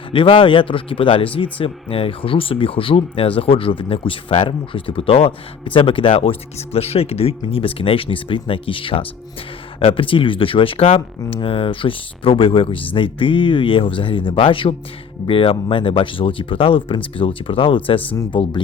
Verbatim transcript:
Ліваю я трошки подалі звідси, хожу собі, хожу, заходжу на якусь ферму, щось типу того. Під себе кидаю ось такі сплеши, які дають мені безкінечний спринт на якийсь час. Прицілюсь до чувачка, щось спробую його якось знайти, я його взагалі не бачу. Біля мене бачу золоті портали, в принципі, золоті портали – це символ блін.